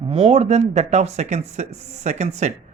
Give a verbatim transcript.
more than that of second second set.